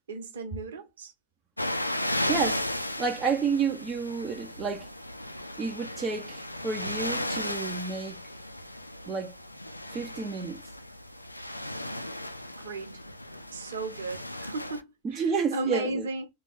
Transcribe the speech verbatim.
Instant noodles? Yes, like I think you you it- like it would take for you to make like fifty minutes. Great. So good. Yes, yes. Amazing.